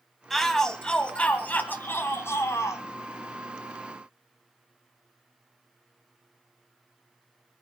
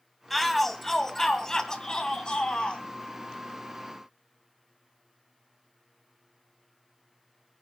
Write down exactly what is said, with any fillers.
Ow! Ow! Ow! Ow! Ow! Ow!